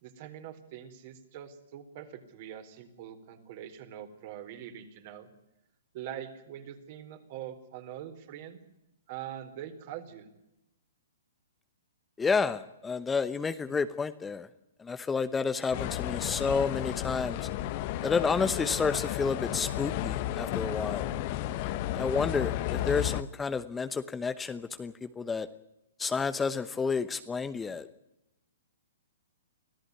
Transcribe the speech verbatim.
The timing of things is just too perfect to be a simple calculation of probability, you know? Like when you think of an old friend and they call you. Yeah, uh, that you make a great point there, and I feel like that has happened to me so many times that it honestly starts to feel a bit spooky after a while. I wonder if there's some kind of mental connection between people that science hasn't fully explained yet.